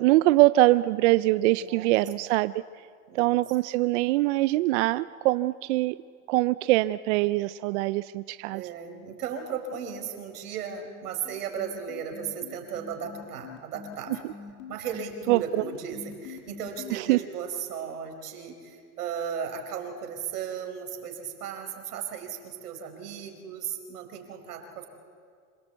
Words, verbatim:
nunca voltaram para o Brasil desde que vieram, sabe. Então eu não consigo nem imaginar como que como que é, né, pra eles a saudade, assim, de casa. É, então propõe isso, um dia uma ceia brasileira, vocês tentando adaptar, adaptável, uma Vou releitura, pro como dizem. Então eu te desejo boa sorte, hã, acalma o coração, as coisas passam, faça isso com os teus amigos, mantém contato com a